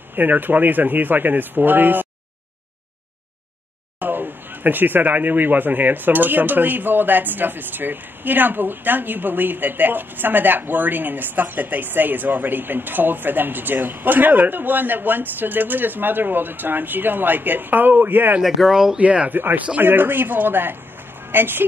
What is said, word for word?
in her twenties and he's like in his forties. Uh, oh. And she said, I knew he wasn't handsome or something. Do you believe all that stuff is true? You don't, be don't you believe that, that well, some of that wording and the stuff that they say has already been told for them to do? Well, how about the one that wants to live with his mother all the time? She don't like it. Oh, yeah, and the girl, yeah. I, do you I, believe all that? And she